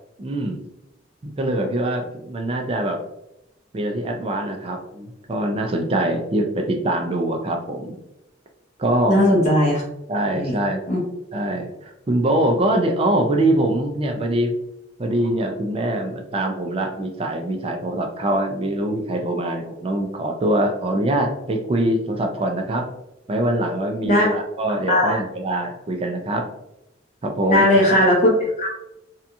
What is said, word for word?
อืมก็เลยแบบพี่ว่ามันน่าจะแบบมีอะไรที่แอดวานซ์นะครับก็น่าสนใจที่ไปติดตามดูอะครับผมก็น่าสนใจใช่ค่ะใช่อืมใช่คุณโบก็เดี๋ยวอ๋อพอดีผมเนี่ยพอดีพอดีเนี่ยคุณแม่มาตามผมละมีสายมีสายโทรศัพท์เข้าไม่รู้มีใครโทรมาผมต้องขอตัวขออนุญาตไปคุยโทรศัพท์ก่อนนะครับไว้วันหลังว่ามีได้เวลาก็เดี๋ยวค่อยหาเวลาคุยกันนะครับครับผมได้เลยค่ะแล้วพูด